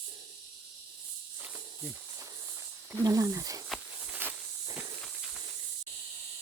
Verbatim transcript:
Tingnan lang natin.